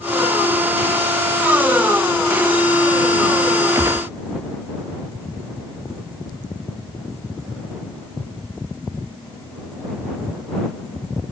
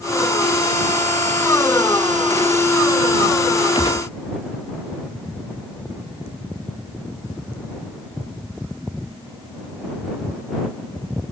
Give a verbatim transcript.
(no speech)